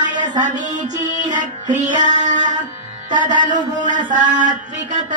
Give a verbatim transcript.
समीचीन क्रिया तदनुगुण सात्विकता